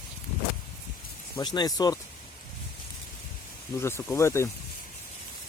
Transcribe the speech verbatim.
Смачний сорт, дуже соковитий.